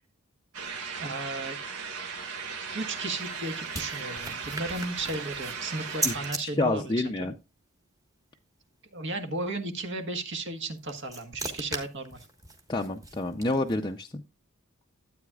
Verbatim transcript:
Eee, üç kişilik bir ekip düşünüyorum. Bunların şeyleri, sınıfları falan her şey İki az değil mi olabilecek. ya? Yani bu oyun iki ve beş kişi için tasarlanmış. üç kişi gayet normal. Tamam tamam. Ne olabilir demiştin?